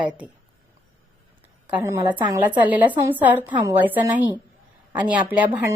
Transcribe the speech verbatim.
येते, कारण मला चांगला चाललेला संसार थांबवायचा नाही आणि आपल्या भांड